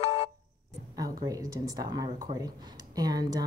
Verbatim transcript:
Oh, great, it didn't stop my recording. And